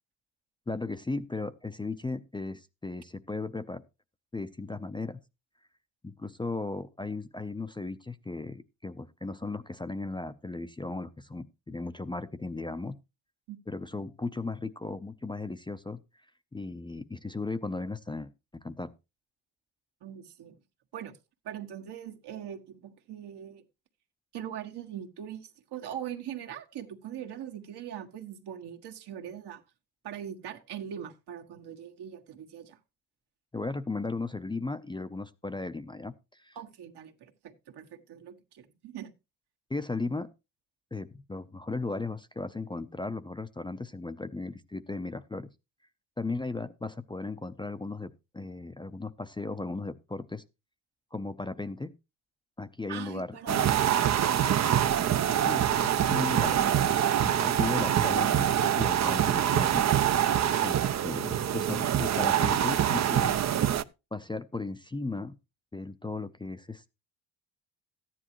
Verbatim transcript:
Claro que sí, pero el ceviche este, se puede preparar de distintas maneras. Incluso hay, hay unos ceviches que, que, pues, que no son los que salen en la televisión o los que son, tienen mucho marketing, digamos, pero que son mucho más ricos, mucho más deliciosos y, y estoy seguro que cuando vengas te van a encantar. Mm, sí. Bueno, pero entonces, eh, tipo que, ¿qué lugares así turísticos o en general que tú consideras así que serían pues bonitos, chéveres, o sea, para visitar en Lima, para cuando llegue y aterrice allá? Te voy a recomendar unos en Lima y algunos fuera de Lima, ¿ya? Ok, dale, perfecto, perfecto, es lo que quiero. Llegues a Lima, eh, los mejores lugares vas- que vas a encontrar, los mejores restaurantes se encuentran en el distrito de Miraflores. También ahí va- vas a poder encontrar algunos, de, eh, algunos paseos o algunos deportes como parapente. Aquí hay un Ay, lugar, parapente. sí, aquí hay un lugar aquí de la zona occidental de la ciudad este, que son de parapente y puedes pasear por encima de todo lo que es